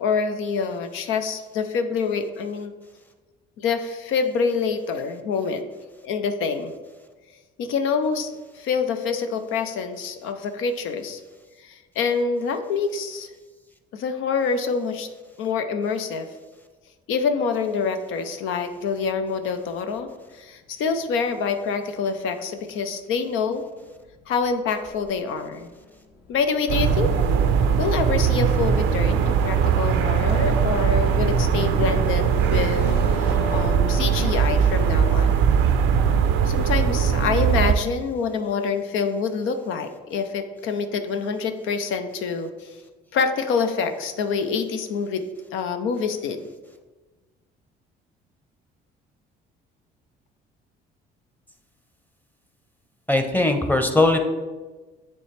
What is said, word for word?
or the uh, chest defibrillator. I mean, defibrillator moment in the thing. You can almost feel the physical presence of the creatures, and that makes the horror so much more immersive. Even modern directors like Guillermo del Toro still swear by practical effects because they know how impactful they are. By the way, do you think we'll ever see a full return to practical horror, or will it stay blended with um, C G I from now on? Sometimes I imagine what a modern film would look like if it committed one hundred percent to practical effects the way eighties movie, uh, movies did. I think we're slowly